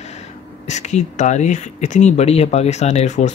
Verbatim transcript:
इसकी तारीख़ इतनी बड़ी है पाकिस्तान एयरफोर्स